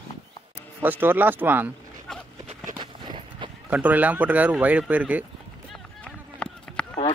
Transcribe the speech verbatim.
First over last one. Control இல்லாமல் போட்டிருக்காரு, wide போயிருக்கு.